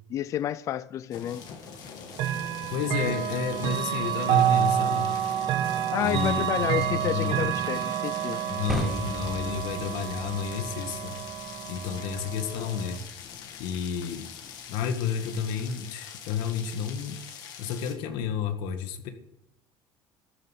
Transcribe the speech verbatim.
ia ser mais fácil pra você, né? Pois é, é mas assim, ele trabalha com ele, sabe? Ah, ele vai trabalhar, eu esqueci, achei que ele tava de férias, esqueci. Não, não, ele vai trabalhar amanhã e sexta. Então tem essa questão, né? E. Ah, o problema é que eu também. Eu realmente não. Eu só quero que amanhã eu acorde super